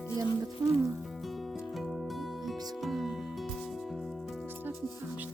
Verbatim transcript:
Yanında tamam mı? Hepsi var. Islak mı kalmıştı?